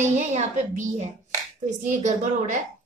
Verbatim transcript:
नहीं है, यहाँ पे बी है, तो इसलिए गड़बड़ हो रहा है।